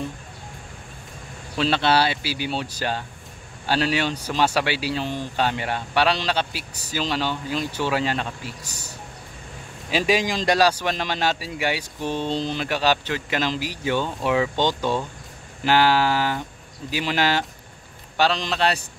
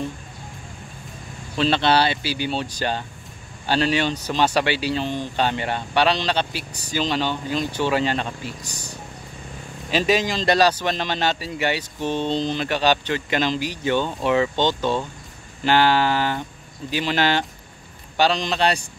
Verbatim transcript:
kung naka F P V mode siya, ano na yun, sumasabay din yung camera. Parang naka-fix yung ano, yung itsura niya naka-fix. And then yung the last one naman natin guys, kung nagka-capture ka ng video or photo na hindi mo na, parang naka